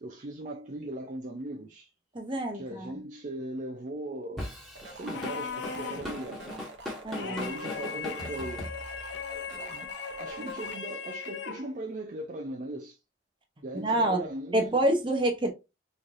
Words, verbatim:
Eu fiz uma trilha lá com os amigos. Tá vendo? Que a gente levou Acho que, acho que eu fiz um pai do recreio pra mim, não é isso? Não, depois do recreio.